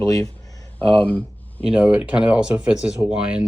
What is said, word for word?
believe. Um, you know, it kind of also fits his Hawaiian